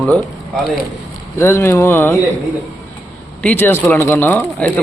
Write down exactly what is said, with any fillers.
ఈరోజు మేము టీ చేసుకోవాలనుకున్నాం. అయితే